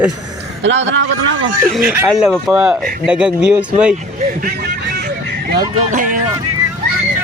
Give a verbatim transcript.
Tanaw, tanaw ko, tanaw ko. Alam mo pa, dagang views, boy. Nago kayo.